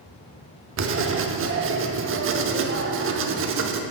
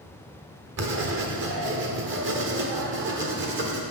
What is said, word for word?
(no speech)